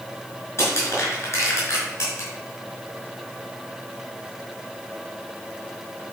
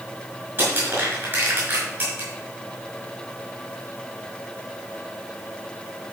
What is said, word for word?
(no speech)